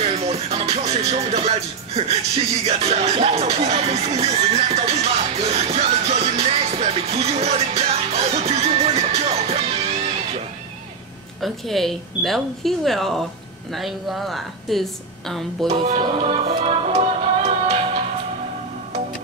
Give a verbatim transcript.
I'm a crossing shoulder like Cheeky got time. Not that we don't move some music, not that we hot. Tell me you're your next, baby. Do you want to die or do you want to go? Okay, that he went off. Not even gonna lie. This um boy flow.